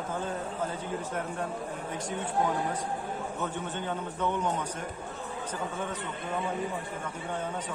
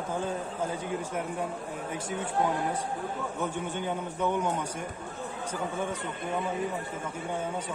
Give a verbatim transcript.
Hatalı kaleci girişlerinden eksi üç puanımız, golcümüzün yanımızda olmaması sıkıntılara soktu ama iyi maçtı. Rakibin ayağına sağlık.